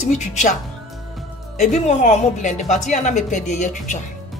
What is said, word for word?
timi twitwa ebi mo ho mo blend but ya na me pede ye twitwa